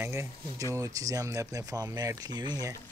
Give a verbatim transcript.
जो चीज़ें हमने अपने फॉर्म में ऐड की हुई हैं